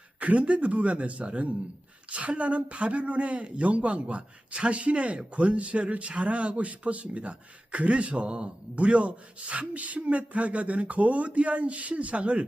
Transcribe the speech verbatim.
그런데 느부갓네살은 찬란한 바벨론의 영광과 자신의 권세를 자랑하고 싶었습니다. 그래서 무려 삼십 미터가 되는 거대한 신상을